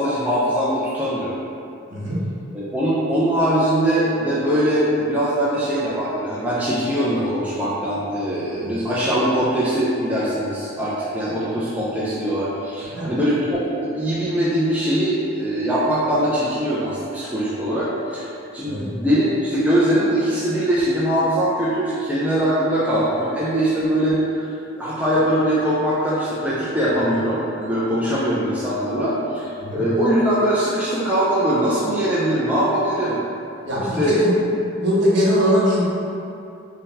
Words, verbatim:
hafızamda tutamıyorum. Hı hı. Eee, onun onun haricinde de, böyle, biraz bende şey de var, yani ben çekiniyorum da konuşmaktan. Eee, biraz aşağılık kompleksi mi dersiniz artık, yani Oedipus kompleksi diyorlar. Hani, böyle, çok iyi bilmediğim bir şeyi, eee, yapmaktan da çekiniyorum aslında psikolojik olarak. Şimdi Hı hı. benim, işte, gözlerimde ikisi birleşti. Hem hafızam kötü, işte, kelimeler aklımda kalmıyor hem de, işte, böyle, hata yaparım diye korkmaktan, işte, pratik de yapamıyorum. Böyle konuşamıyorum insanlarla. Hı Eee, hı. o yüzden böyle sıkıştım kaldım böyle. Nasıl bunu yenebilirim, ne yapabilirim? Ya, bir İşte kere burada genel olarak şu